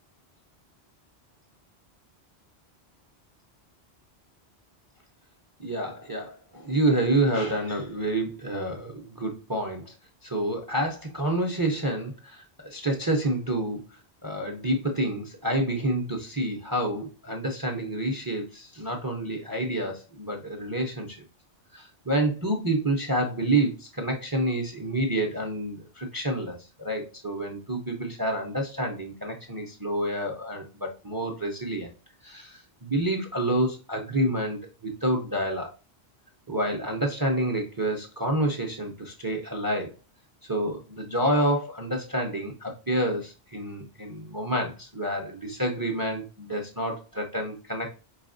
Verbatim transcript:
Yeah, yeah. You have, you have done a very uh, good point. So as the conversation uh, stretches into uh, deeper things, I begin to see how understanding reshapes not only ideas but relationships. When two people share beliefs, connection is immediate and frictionless, right? So when two people share understanding, connection is slower and but more resilient. Belief allows agreement without dialogue, while understanding requires conversation to stay alive. So the joy of understanding appears in, in moments where disagreement does not threaten connect,